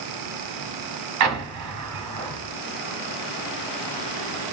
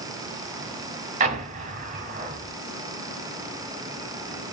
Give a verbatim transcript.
(no speech)